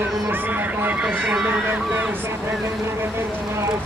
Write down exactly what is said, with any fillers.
Nomor sembilan belas